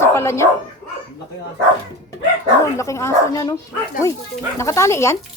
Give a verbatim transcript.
pala niya. Ang laking aso. Oh, ang laking aso niya, no? Uy, nakatali yan?